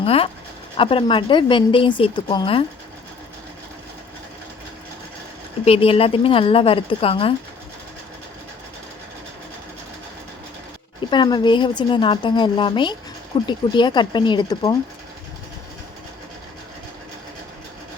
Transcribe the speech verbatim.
அப்புறமாட்டு வெந்தயம் சேர்த்துக்கோங்க. இப்போ இது எல்லாத்தையுமே நல்லா வறுத்துக்காங்க. இப்போ நம்ம வேக வச்சிருந்த நார்த்தங்காய் எல்லாமே குட்டி குட்டியாக கட் பண்ணி எடுத்துப்போம்.